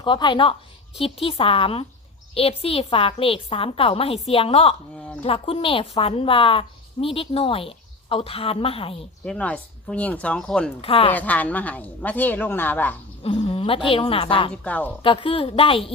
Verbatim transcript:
ขออภัยเนาะคลิปที่สามเอฟซีฝากเลขสามเก่ามาให้เสียงเนาะหลักคุณแม่ฝันว่ามีเด็กน้อยเอาทานมาให้เด็กน้อยผู้หญิงสองคนแกทานมาให้มาเทลงหน้าบ้านมาเทลงหน้าบ้านก็คือได้